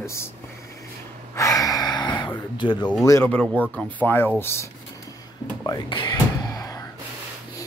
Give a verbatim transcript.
This did a little bit of work on files like